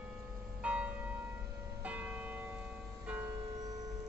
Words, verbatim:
(no speech)